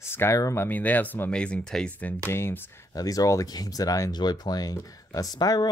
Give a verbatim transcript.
Skyrim, I mean, they have some amazing taste in games. Uh, these are all the games that I enjoy playing. Uh, Spyro,